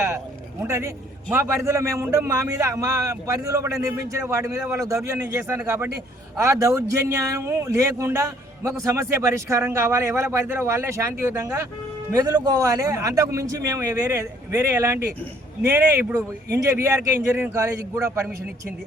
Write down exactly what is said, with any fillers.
ఉంటుంది. మా పరిధిలో మేము ఉంటాం. మా మీద మా పరిధిలో కూడా నిర్మించిన వాటి మీద వాళ్ళు దౌర్జన్యం చేస్తాను కాబట్టి ఆ దౌర్జన్యము లేకుండా మాకు సమస్య పరిష్కారం కావాలి. ఎవరి పరిధిలో వాళ్ళే శాంతియుతంగా మెదులుకోవాలి. అంతకు మించి మేము వేరే వేరే ఎలాంటి నేనే ఇప్పుడు ఇంజ బీఆర్కే ఇంజనీరింగ్ కాలేజీకి కూడా పర్మిషన్ ఇచ్చింది